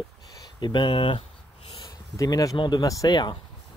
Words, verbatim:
et ben déménagement de ma serre